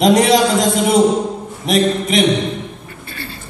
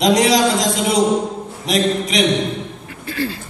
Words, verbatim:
Danila Kaja Sedu, naik kren.